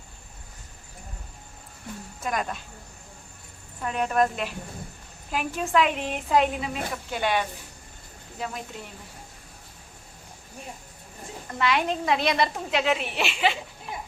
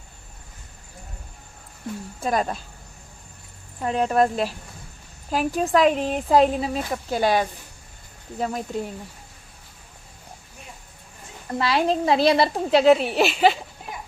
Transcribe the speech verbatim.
चला आता साडेआठ वाजले. थँक्यू सायली. सायलीनं मेकअप केलाय आज तुझ्या मैत्रिणीनं. नाही निघणार, येणार तुमच्या घरी.